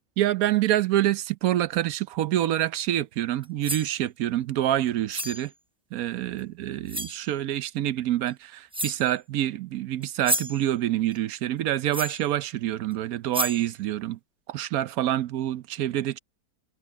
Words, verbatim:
Ya ben biraz böyle sporla karışık hobi olarak şey yapıyorum. Yürüyüş yapıyorum. Doğa yürüyüşleri. Ee, e, şöyle işte ne bileyim ben bir saat bir, bir, bir saati buluyor benim yürüyüşlerim. Biraz yavaş yavaş yürüyorum böyle doğayı izliyorum. Kuşlar falan bu çevrede